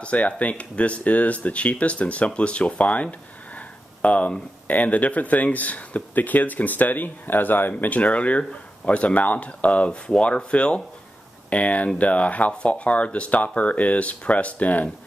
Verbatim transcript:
to say I think this is the cheapest and simplest you'll find. Um, and the different things the, the kids can study, as I mentioned earlier, are the amount of water fill and uh, how hard the stopper is pressed in.